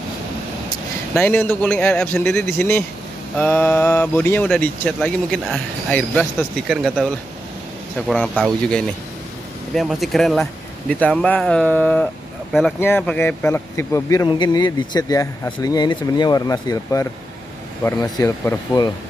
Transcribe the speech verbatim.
Nah ini untuk cooling air F sendiri di sini uh, bodinya udah dicat lagi, mungkin ah, airbrush atau stiker nggak tahu lah, saya kurang tahu juga ini. Tapi yang pasti keren lah. Ditambah uh, peleknya pakai pelek tipe bir, mungkin ini dicat ya. Aslinya ini sebenarnya warna silver, warna silver full.